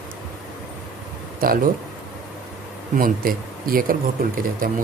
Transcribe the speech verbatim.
तालोर मुनते ये कर घोटुल के जाता है।